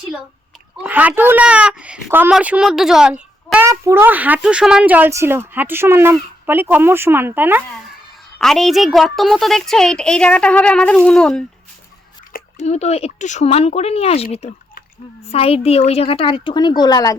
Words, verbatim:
ছিল হাঁটু না কোমর সমুদ্র জল পুরো হাঁটু সমান জল ছিল হাঁটু সমান না বলি কোমর সমান তাই না আর এই যে গর্ত মতো দেখছো এই জায়গাটা হবে আমাদের উনুন তুমি তো একটু সমান করে নিয়ে আসবি তো সাইড দিয়ে ওই জায়গাটা আর একটুখানি গোলা লাগে